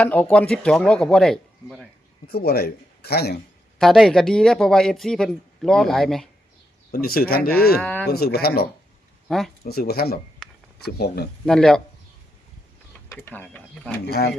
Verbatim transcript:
อันออกก่อนสิบสองล้อกับบ่ได้บ่ได้คือบ่ได้ค้าหยังถ้าได้ก็ดีแล้วเพราะว่า เอฟ ซี เพิ่นรอหลายไหมเพิ่นสิซื้อทันเด้อเพิ่นซื้อบ่ทันดอกฮะเพิ่นซื้อบ่ทันดอกสิบหกนั่นนั่นแล้วสิบห้าก็สิบห้า